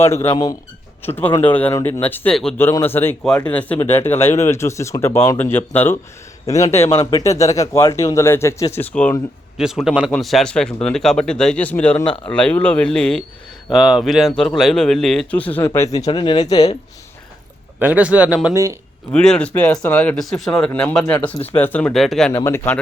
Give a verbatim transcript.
వాడు గ్రామం చుట్టుపక్కల ఉండేవాళ్ళు కానివ్వండి, నచ్చితే కొద్ది దూరంగా ఉన్నా సరే ఈ క్వాలిటీ నచ్చితే మీరు డైరెక్ట్గా లైవ్లో వెళ్ళి చూసి తీసుకుంటే బాగుంటుందని చెప్తున్నారు. ఎందుకంటే మనం పెట్టే ధరక క్వాలిటీ ఉందో లేదో చెక్ చేసి తీసుకో తీసుకుంటే మనకు కొంచెం సాటిస్ఫాక్షన్ ఉంటుందండి. కాబట్టి దయచేసి మీరు ఎవరన్నా లైవ్లో వెళ్ళి వీలైనంత వరకు లైవ్లో వెళ్ళి చూసి తీసుకునే ప్రయత్నించండి. నేనైతే వెంకటేశ్వర గారి నెంబర్ని వీడియోలో డిస్ప్లే చేస్తాను, అలాగే డిస్క్రిప్షన్లో ఒక నెంబర్ని అడ్రస్ డిస్ప్లే చేస్తాను. మీరు డైరెక్ట్గా ఆ నెంబర్ని కాంటాక్ట్